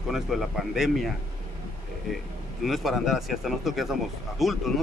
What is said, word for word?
con esto de la pandemia, eh, no es para andar así, hasta nosotros que ya somos adultos, ¿no?